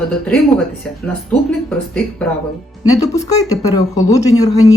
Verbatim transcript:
дотримуватися наступних простих правил. Не допускайте переохолодження організму.